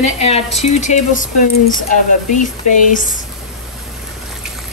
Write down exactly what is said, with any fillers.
I'm going to add two tablespoons of a beef base.